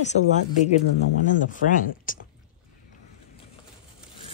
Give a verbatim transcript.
It's a lot bigger than the one in the front.